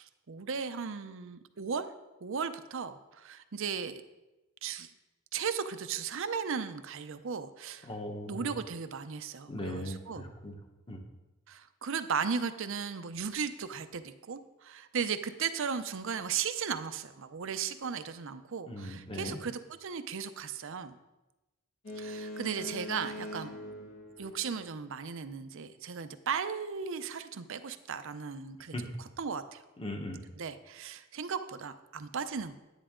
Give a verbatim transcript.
올해 한 오월? 오월부터 인제 주 최소 그래도 주 삼 회는 가려고 노력을 어. 되게 많이 했어요. 그래 네. 가지고 그러셨군요. 음. 그래도 많이 갈 때는 뭐 육 일도 갈 때도 있고 근데 이제 그때처럼 중간에 막 쉬진 않았어요. 막 오래 쉬거나 이러진 않고 음 계속 네. 그래도 꾸준히 계속 갔어요. 근데 이제 제가 약간 욕심을 좀 많이 냈는지 제가 이제 '빨리 살을 좀 빼고 싶다.'라는 그게 좀 컸던 것 같아요. 음음. 근데 생각보다 안 빠지는